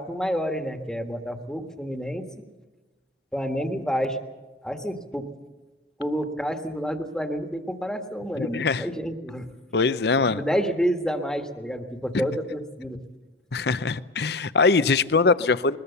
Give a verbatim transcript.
maiores, né? Que é Botafogo, Fluminense, Flamengo e Vasco. Assim, se for colocar assim do lado do Flamengo, tem comparação, mano. É muita gente, né? Pois é, mano. Dez vezes a mais, tá ligado? Que qualquer outra torcida. Aí, deixa eu te perguntar, tu já foi